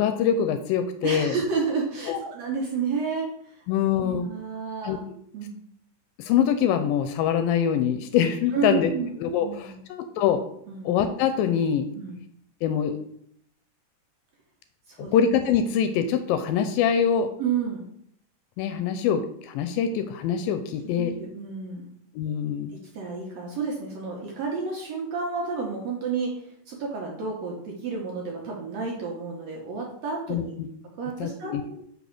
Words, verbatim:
圧力が強くて。そうなんですね。ういや、ーん。はい。うん。その時はもう触らないようにしてたんですうん。けども、ちょっとうん。終わった後に、うん。でもそうです。怒り方についてちょっと話し合いをうん。ね、話を話し合いっていうか、話を聞いて、聞いてみる、うん。うーん。できたらいいかな。そうですね、その怒りの瞬間は多分もうほんとに外からどうこうできるものでは多分ないと思うので、終わった後に、うんうん。爆発した後に